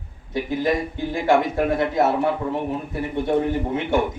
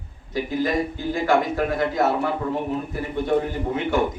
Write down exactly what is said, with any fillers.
ते किल्ले किल्ले काबीज करण्यासाठी आरमार प्रमुख म्हणून त्यांनी बजावलेली भूमिका होती.